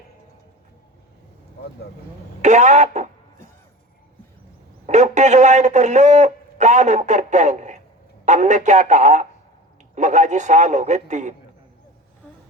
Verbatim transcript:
क्या duty join कर लो, काम हम करते आएंगे। हमने क्या कहा, मगाजी साल हो गए तीन,